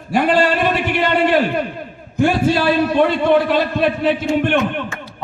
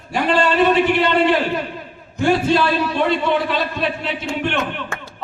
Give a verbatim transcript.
ഞങ്ങളെ അനുവദിക്കുകയാണെങ്കിൽ തീർച്ചയായും കോഴിക്കോട് കളക്ടറേറ്റിലേക്ക് മുമ്പിലും